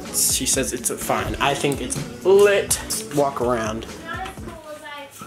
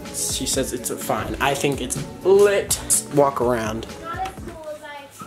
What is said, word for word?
She says it's fine. I think it's lit. Let's walk around.